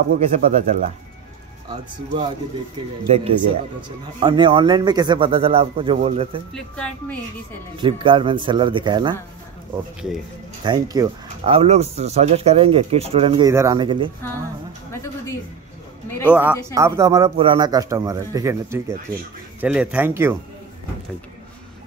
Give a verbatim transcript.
आपको कैसे पता चला? आज सुबह आके देख के गए देख के गए और नहीं ऑनलाइन में कैसे पता चला आपको जो बोल रहे थे? फ्लिपकार्ट में ईडी सेलर फ्लिपकार्ट में सेलर दिखाया ना। Okay thank you. आप लोग सजेस्ट करेंगे किड स्टूडेंट के इधर आने के लिए? हाँ, मैं तो खुद ही मेरा तो आ, आप तो हमारा पुराना कस्टमर है। ठीक है ना? ठीक है चलिए चलिए थैंक यू थैंक यू।